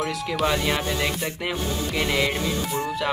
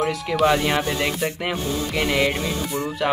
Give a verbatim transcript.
और इसके बाद यहाँ पे देख सकते हैं who can add me two groups